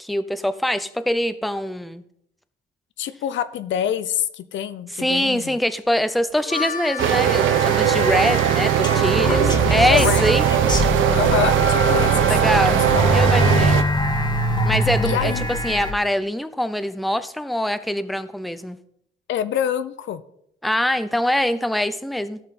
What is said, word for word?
que o pessoal faz, tipo aquele pão... Tipo Rapidez que tem? Que sim, vem... sim, que é tipo essas tortilhas mesmo, né? Chama de wrap, né? Tortilhas. É isso aí. Legal. Eu imaginei. Mas é, do, é tipo assim, é amarelinho como eles mostram ou é aquele branco mesmo? É branco. Ah, então é, então é isso mesmo.